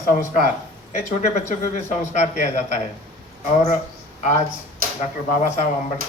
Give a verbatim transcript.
संस्कार, ये छोटे बच्चों को भी संस्कार किया जाता है। और आज डॉक्टर बाबा साहब अम्बेडकर